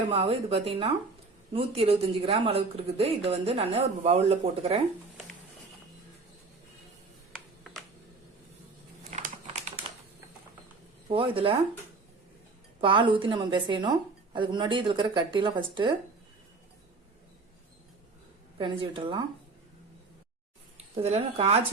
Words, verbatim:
மாவு இது பாத்தீங்கன்னா நூத்தி எழுபத்தஞ்சு கிராம் அளவுக்கு இருக்குது. இதை வந்து நான் ஒரு பவுல்ல போட்டுக்கிறேன். இப்போ இதுல பால் ஊத்தி நம்ம பிசையணும். அதுக்கு முன்னாடி இதுல இருக்கிற கட்டிலாம் ஃபர்ஸ்ட் பிணைஞ்சு விட்டுறலாம். இதுல காய்ச்சி